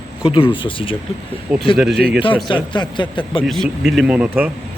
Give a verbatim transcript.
Kudurursa sıcaklık. otuz dereceyi geçerse. Tak tak tak tak. Bak, bir, bir limonata.